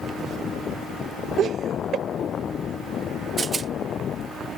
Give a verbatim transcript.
(no speech)